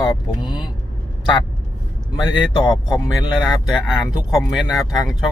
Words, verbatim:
ผมตัดไม่ได้ตอบคอมเมนต์แล้วนะครับแต่อ่านทุกคอมเมนต์นะครับทางช่อง